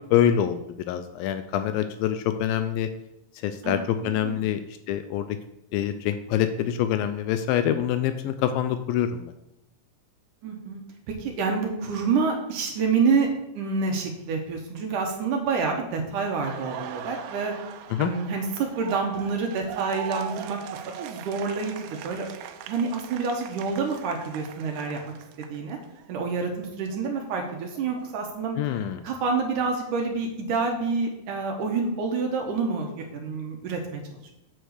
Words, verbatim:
öyle oldu biraz daha. Yani kamera açıları çok önemli, sesler çok Hı hı. önemli, işte, oradaki, eee, renk paletleri çok önemli vs. Bunların hepsini kafamda kuruyorum ben. Hı hı. Peki, yani, bu kurma işlemini ne şekilde yapıyorsun? Çünkü aslında bayağı bir detay var doğal olarak ve, Hı hı. ımm, hani, sıfırdan bunları detaylandırmak da tabii zorlayıcıdır. Böyle, hani, aslında birazcık yolda mı fark ediyorsun neler yapmak istediğini? Hani, o yaratım sürecinde mi fark ediyorsun yoksa aslında Hımm. kafanda birazcık böyle bir ideal bir, eee, oyun oluyor da onu mu yö ımm, üretmeye çalışıyorsun?